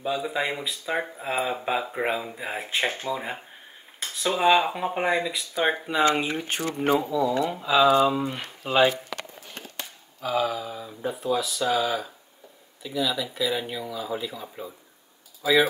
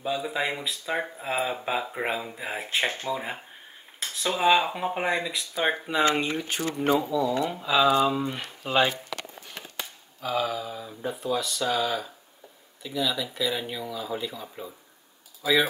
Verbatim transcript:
Bago tayo mag-start, uh, background uh, check muna. So, uh, ako nga pala ay nag-start ng YouTube noong, um, like, uh, that was, uh, tignan natin kailan yung uh, huli kong upload. O, your,